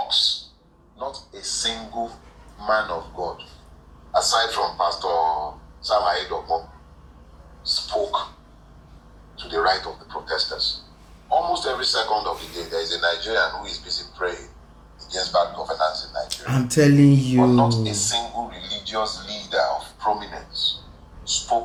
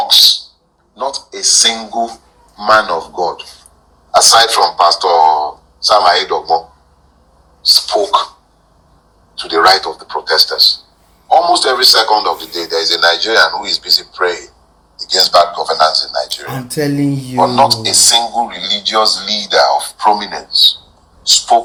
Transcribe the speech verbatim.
us, not a single man of God, aside from Pastor Sam Aidogmo, spoke to the right of the protesters. Almost every second of the day, there is a Nigerian who is busy praying against bad governance in Nigeria. I'm telling you. But not a single religious leader of prominence spoke